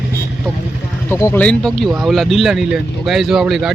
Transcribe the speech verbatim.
તો તો કોક લઈને તો ગયું આ ઓલા દિલ્લાની લેન. તો ગાઈઝ જો આપણી ગાડી